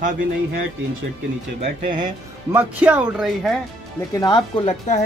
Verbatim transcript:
भी नहीं है, टीन शेड के नीचे बैठे हैं, मक्खियां उड़ रही हैं, लेकिन आपको लगता है